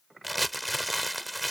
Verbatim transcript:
(no speech)